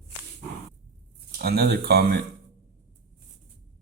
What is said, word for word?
Another comment.